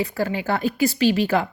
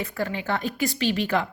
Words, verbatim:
Save करने का, इक्कीस पी बी का।